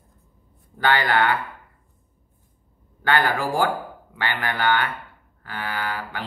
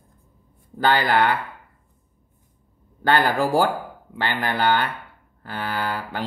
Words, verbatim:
đây là đây là robot, bạn này là à, bạn